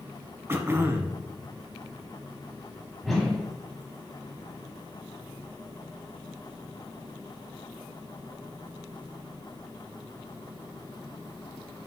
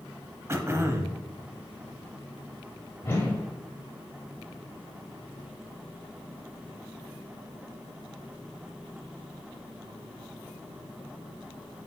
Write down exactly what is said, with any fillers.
(no speech)